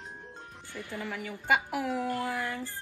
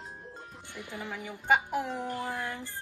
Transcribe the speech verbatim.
So, ito naman yung kaong.